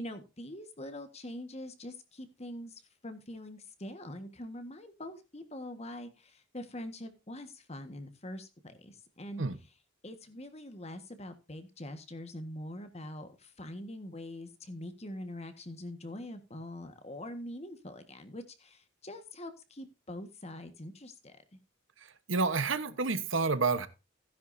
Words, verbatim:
You know, these little changes just keep things from feeling stale and can remind both people why the friendship was fun in the first place. And Hmm. it's really less about big gestures and more about finding ways to make your interactions enjoyable or meaningful again, which just helps keep both sides interested. You know, I hadn't really thought about